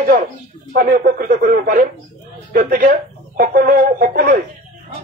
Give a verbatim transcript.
আমি উপকৃত কৰিব পাৰিম। গতিকে সকলো সকলোৱে